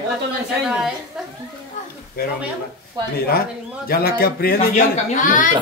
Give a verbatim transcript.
Pero mira, mira, ya la que apriete ya...